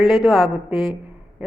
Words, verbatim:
ಒಳ್ಳೆಯದು ಆಗುತ್ತೆ.